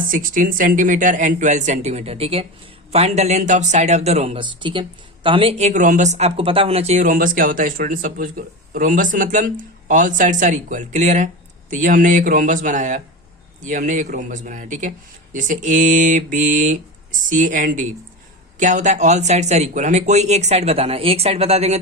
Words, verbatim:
Sixteen centimetre and twelve centimetre, ठीक है। Find the length of side of the rhombus, ठीक है। तो हमें एक रोम्बस, आपको पता होना चाहिए रोम्बस क्या होता है स्टूडेंट। सपोज रोम्बस मतलब all sides are equal, clear है। तो ये हमने एक रोम्बस बनाया, ये हमने एक रोम्बस बनाया, ठीक है। जैसे A B C and D क्या होता है, ऑल साइड्स आर इक्वल। हमें कोई एक साइड बताना है, एक साइड बता देंगे